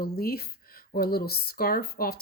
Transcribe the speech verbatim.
leaf or a little scarf off